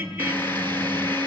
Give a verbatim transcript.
(no speech)